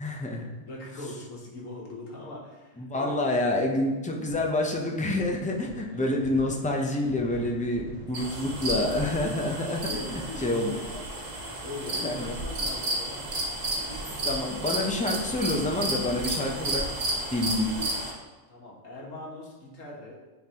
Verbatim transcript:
Rakı konuşması gibi oldu bu da ama Vallahi ya e, çok güzel başladık. Böyle bir nostaljiyle böyle bir buruklukla şey olduk. öyle bir Yani şarkı çalalım. tamam. Bana bir şarkı söyle o zaman da bana bir şarkı bırak. Dinleyeyim. Tamam. Hermanos Gitarre.